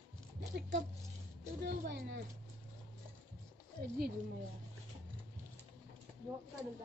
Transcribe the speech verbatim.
Pick up the door by now. I did my. What kind of